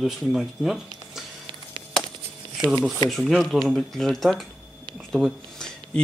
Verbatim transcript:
Буду снимать гнет. Еще забыл сказать, что гнет должен быть лежать так, чтобы